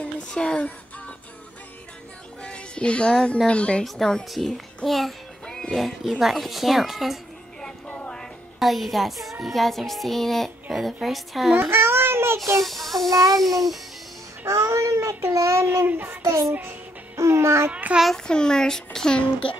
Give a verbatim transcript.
In the show. You love numbers, don't you? Yeah. Yeah, you like to count. Oh, you guys, you guys are seeing it for the first time. Mom, I want to make a lemon. I want to make a lemon thing my customers can get.